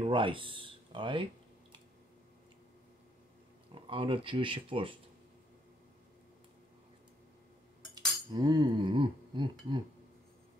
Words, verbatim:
rice. Alright? Another juicy first. Mmm, mmm, mmm.